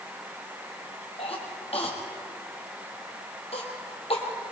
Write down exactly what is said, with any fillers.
(no speech)